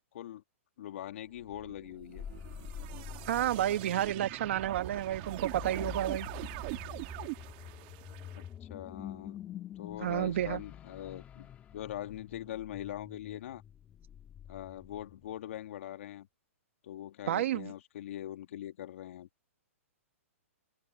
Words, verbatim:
को लुभाने की होड़ लगी हुई है। हाँ भाई, बिहार इलेक्शन आने वाले हैं भाई, तुमको पता ही होगा भाई। अच्छा हाँ, तो हाँ बिहार। राजस्थान अ, जो राजनीतिक दल महिलाओं के लिए ना अ, वोट वोट बैंक बढ़ा रहे हैं। तो वो क्या भाई कहते हैं उसके लिए उनके लिए कर रहे हैं।